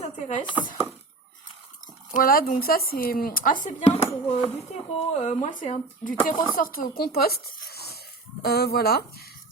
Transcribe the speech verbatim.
intéresse. Voilà, donc ça c'est assez bien pour euh, du terreau. Euh, moi c'est du terreau sorte compost. Euh, voilà.